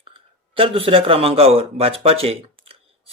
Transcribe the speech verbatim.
तर दुसऱ्या क्रमांकावर भाजपाचे